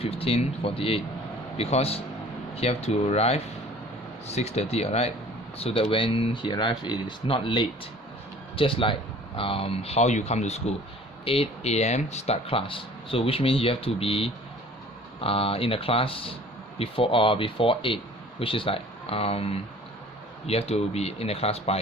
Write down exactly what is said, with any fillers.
fifteen forty-eight, because he have to arrive six thirty, alright, so that when he arrives it is not late, just like um, how you come to school. Eight A M start class, so which means you have to be uh, in the class before or uh, before eight, which is like um, you have to be in the class by